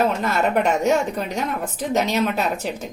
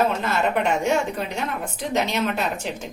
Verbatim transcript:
ஒன்றும் அரைப்படாது. அதுக்கு வேண்டி தான் நான் ஃபஸ்ட்டு தனியாக மட்டும் அரைச்சி எடுத்துக்கிட்டேன்.